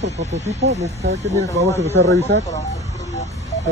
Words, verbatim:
Por prototipo, vamos a empezar a revisar.